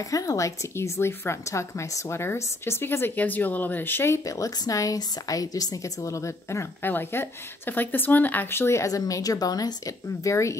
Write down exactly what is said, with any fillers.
I kind of like to easily front tuck my sweaters just because it gives you a little bit of shape. It looks nice. I just think it's a little bit, I don't know, I like it. So I feel like this one actually, as a major bonus, it very